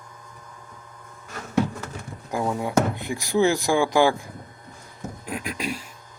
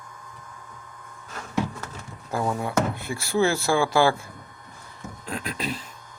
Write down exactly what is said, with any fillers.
Та вона фіксується отак.